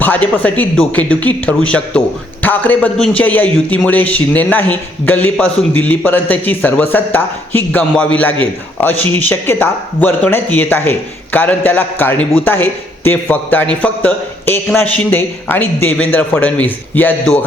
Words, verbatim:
भाजपसाठी डोकेदुखी ठरू शकतो। ठाकरे बंधूंच्या या युतीमुळे शिंदेंनाही गल्लीपासून दिल्लीपर्यंतची सर्व सत्ता ही गमवावी लागेल अशी ही शक्यता वर्तवण्यात येत आहे। कारण त्याला कारणीभूत आहे ते फक्त आणि फक्त एकनाथ शिंदे आणि देवेंद्र फडणवीस या दोघांना